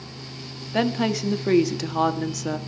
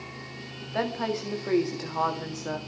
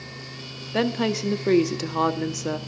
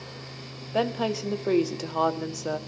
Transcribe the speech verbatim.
Then place in the freezer to harden and serve.